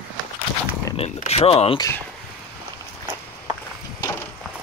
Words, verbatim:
And in the trunk,